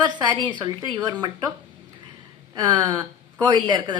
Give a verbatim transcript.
இவர் சரின்னு சொல்லிட்டு இவர் மட்டும் கோயிலில் இருக்கிறத